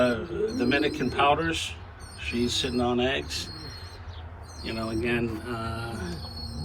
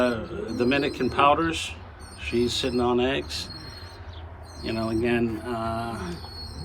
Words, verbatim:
Uh, Dominican Powders, she's sitting on eggs. You know, again, uh,